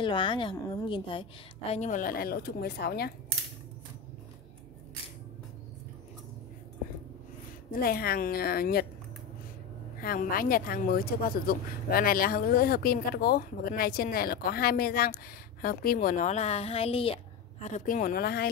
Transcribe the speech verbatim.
lóa nhỉ, mọi người không nhìn thấy đây, nhưng mà lại là lỗ trục mười sáu nhá. Cái này hàng Nhật, hàng mã Nhật, hàng mới chưa qua sử dụng. Loại này là lưỡi hợp kim cắt gỗ, và cái này trên này là có hai mươi răng. Hợp kim của nó là hai ly ạ. Hạt hợp kim của nó là hai